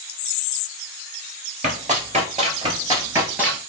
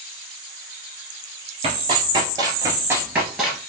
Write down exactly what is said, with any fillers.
(no speech)